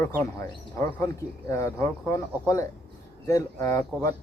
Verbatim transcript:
ধৰ্ষণ হয়। ধৰ্ষণ কি ধৰ্ষণ অকলে যে ক'ৰবাত